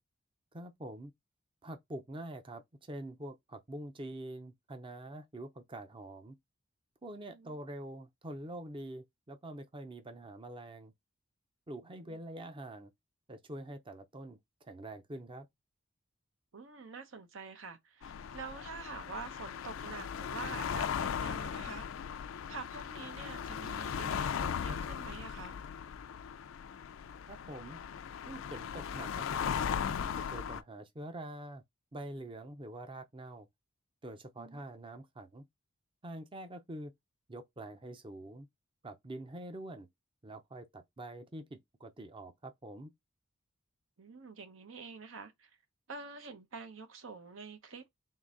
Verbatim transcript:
ครับผมผักปลูกง่ายอะครับเช่นพวกผักบุ้งจีนคะน้าหรือว่าผักกาดหอมพวกเนี้ยโตอืมเร็วทนโรคดีแล้วก็ไม่ค่อยมีปัญหาแมลงปลูกให้เว้นระยะห่างแต่ช่วยให้แต่ละต้นแข็งแรงขึ้นครับ อืมน่าสนใจค่ะแล้วถ้าหากว่าฝนตกหนักหรือว่าอากาศเปลี่ยนเร็วนะคะผักพวกนี้เนี่ยจะมีแรงขึ้นเยอะขึ้นไหมอะคะครับผมยิ่งฝนตกหนักนะครับจะเกิดปัญหาเชื้อราใบเหลืองหรือว่ารากเน่าโดยเฉอืพาะถ้ามน้ำขังทางแก้ก็คือยกแปลงให้สูงปรับดินให้ร่วนแล้วค่อยตัดใบที่ผิดปกติออกครับผม อืมอย่างนี้นี่เองนะคะเออเห็นแปลงยกสูงในคลิป